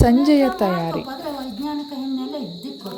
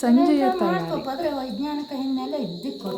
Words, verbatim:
ಸಂಜೆಯ ತಯಾರಿ.